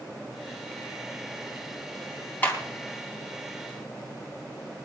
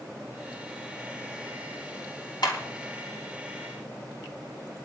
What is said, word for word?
(no speech)